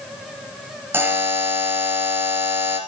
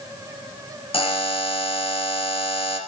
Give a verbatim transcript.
(no speech)